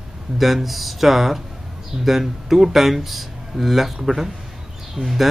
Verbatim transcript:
then star, then two times left button, then